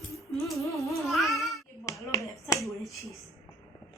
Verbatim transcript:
ভালো ব্যবসা জুড়েছিস।